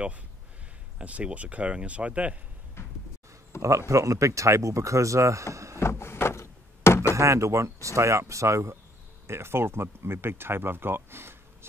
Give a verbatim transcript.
off and see what's occurring inside there. I've had to put it on the big table because uh, the handle won't stay up, so it'll fall off my, my big table I've got.